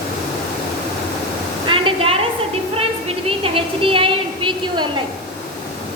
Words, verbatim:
And there is a difference between H D I and P Q L I.